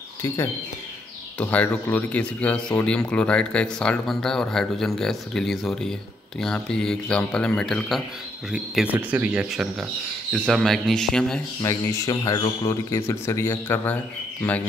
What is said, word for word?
ठीक है। तो हाइड्रोक्लोरिक एसिड का सोडियम क्लोराइड का एक साल्ट बन रहा है और हाइड्रोजन गैस रिलीज़ हो रही है। तो यहाँ पे ये एग्जांपल है मेटल का एसिड से रिएक्शन का। जैसा मैग्नीशियम है, मैग्नीशियम हाइड्रोक्लोरिक एसिड से रिएक्ट कर रहा है, तो